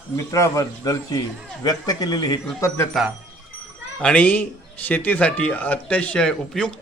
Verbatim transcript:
मित्राबद्दलची व्यक्त केलेली ही कृतज्ञता आणि शेतीसाठी अतिशय उपयुक्त